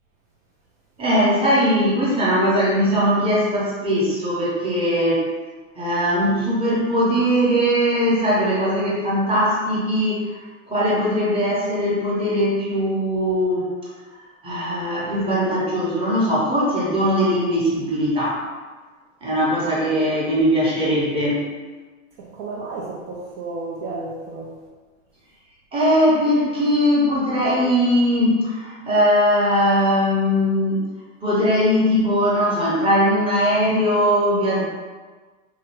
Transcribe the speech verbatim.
Eh, sai, questa è una cosa che mi sono chiesta spesso perché eh, un superpotere, sai, quelle cose che fantastichi, quale potrebbe essere il potere più, eh, più vantaggioso? Non lo so, forse il dono dell'invisibilità è una cosa che, che mi piacerebbe. E come mai, se posso chiedertelo? Eh, perché potrei, ehm, potrei tipo, non lo so, entrare in un aereo, via-